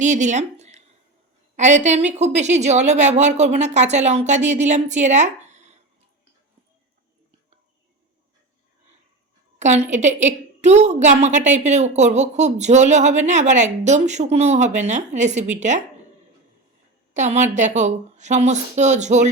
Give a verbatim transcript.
দিয়ে দিলাম। আর এতে আমি খুব বেশি জলও ব্যবহার করব না। কাঁচা লঙ্কা দিয়ে দিলাম চেরা, কারণ এটা একটু গামাখা টাইপের করব, খুব ঝোলও হবে না আবার একদম শুকনোও হবে না রেসিপিটা। তো আমার দেখো সমস্ত ঝোল